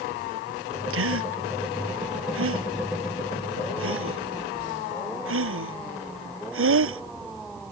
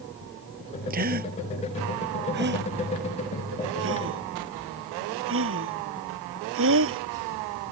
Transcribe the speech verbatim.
(no speech)